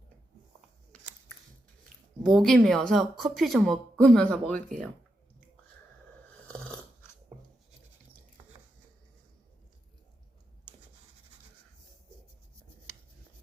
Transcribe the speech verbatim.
목이 메어서 커피 좀 먹으면서 먹을게요.